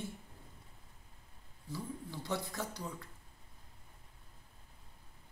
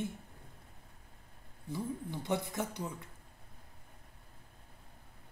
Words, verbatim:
não, não pode ficar torto.